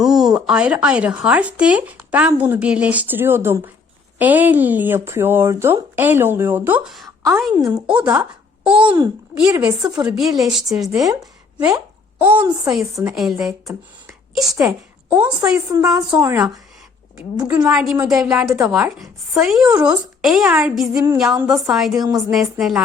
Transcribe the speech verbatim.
I ayrı ayrı harfti. Ben bunu birleştiriyordum. El yapıyordum. El oluyordu. Aynı o da on, bir ve sıfırı birleştirdim ve on sayısını elde ettim. İşte on sayısından sonra bugün verdiğim ödevlerde de var. Sayıyoruz. Eğer bizim yanda saydığımız nesneler